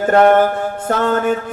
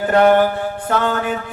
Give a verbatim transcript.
सानिध्य